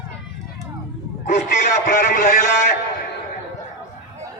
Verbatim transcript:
कुस्तीला प्रारंभ झालेला आहे।